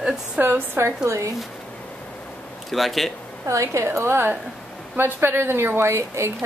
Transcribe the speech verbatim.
It's so sparkly. Do you like it? I like it a lot. Much better than your white egg.